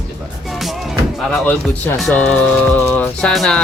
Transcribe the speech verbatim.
Diba? Para all good siya. So, sana